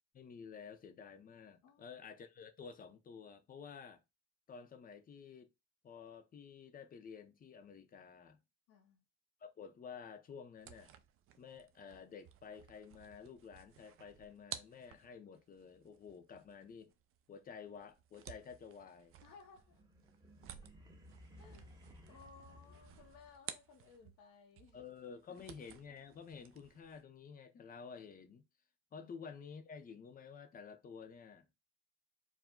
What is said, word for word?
ไม่มีแล้วเสียดายมากอ๋อเอออาจจะเหลือตัวสองตัวเพราะว่าตอนสมัยที่พอพี่ได้ไปเรียนที่อเมริกาค่ะปรากฏว่าช่วงนั้นน่ะแม่เอ่อเด็กไปใครมาลูกหลานใครไปใครมาแม่ให้หมดเลยโอ้โหกลับมานี่หัวใจวะหัวใจแทบจะวายโอ้คุณแม่เอาให้คนอื่นไปเออเขาไม่เห็นไงเขาไม่เห็นคุณค่าตรงนี้ไงแต่เราอะเห็นเพราะทุกวันนี้เนี่ยหญิงรู้ไหมว่าแต่ละตัวเนี่ย